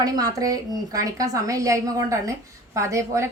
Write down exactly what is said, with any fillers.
പണി മാത്രമേ കാണിക്കാൻ സമയമില്ലായ്മ കൊണ്ടാണ്. അപ്പോൾ അതേപോലെ